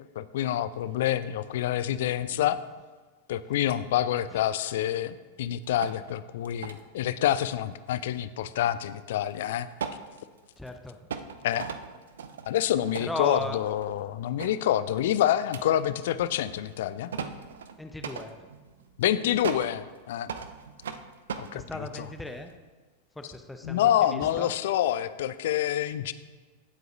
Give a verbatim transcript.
per cui non ho problemi, ho qui la residenza, per cui non pago le tasse in Italia, per cui... e le tasse sono anche anche importanti in Italia, eh? Certo. Eh, adesso non mi Però ricordo, non mi ricordo, l'I V A è ancora al ventitré per cento in Italia? ventidue. ventidue? Eh, ho è stata capito. ventitré? Forse sto essendo No, non lo ottimista. so, è perché in